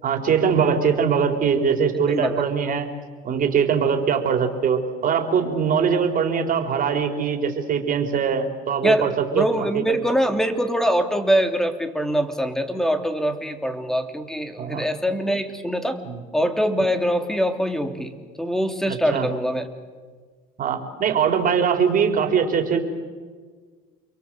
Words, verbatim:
हाँ, चेतन भगत चेतन भगत की जैसे स्टोरी चेतन टाइप भगत। पढ़नी है, उनके चेतन भगत की आप पढ़ सकते हो। अगर आपको नॉलेजेबल पढ़नी है तो आप हरारी की जैसे सेपियंस है तो आप वो यार पढ़ सकते हो ब्रो, बाकी। मेरे को ना मेरे को थोड़ा ऑटोबायोग्राफी पढ़ना पसंद है, तो मैं ऑटोग्राफी ही पढ़ूंगा, क्योंकि फिर हाँ। ऐसा मैंने एक सुना था, हम्म, ऑटोबायोग्राफी ऑफ अ योगी, तो वो उससे स्टार्ट अच्छा। करूंगा मैं। हाँ नहीं, ऑटोबायोग्राफी भी काफी अच्छे अच्छे